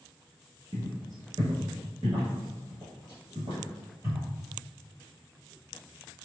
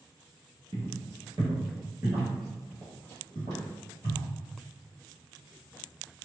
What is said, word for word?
(no speech)